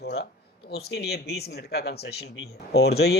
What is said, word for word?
थोड़ा, तो उसके लिए बीस मिनट का कंसेशन भी है। और जो ये